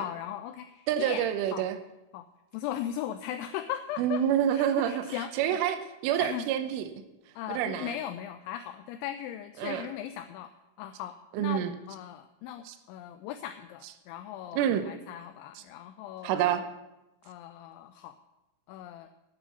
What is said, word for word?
然后 OK， 对对对对对，好，不错不错，我猜到了。行，其实还有点偏僻，嗯、有点难。没有没有，还好，对，但是确实没想到、嗯、啊。好，那、嗯、呃那呃我想一个，然后你来猜好吧？嗯、然后好的，呃好，呃。